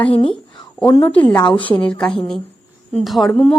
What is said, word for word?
কাহিনী, অন্যটি লাউ সেনের কাহিনী। ধর্ম